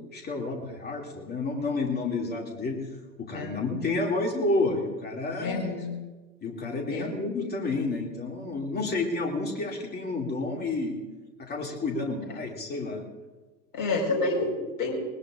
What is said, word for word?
acho que é o Rob Halford, né? Eu não, não lembro o nome exato dele. O cara não tem a voz boa, e o cara é, e o cara é bem agudo também, né? Então, não sei, tem alguns que acham que tem um dom e acaba se cuidando mais, sei lá. É, também tem